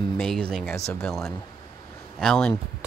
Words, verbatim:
amazing as a villain. Alan